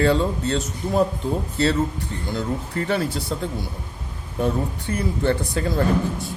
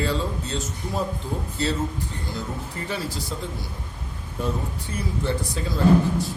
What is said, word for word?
গেল দিয়ে শুধুমাত্র কে রুট থ্রি মানে রুট থ্রিটা নিচের সাথে গুণ হয়, রুট থ্রি ইন্টু একটা সেকেন্ড ব্র্যাকেট দিচ্ছি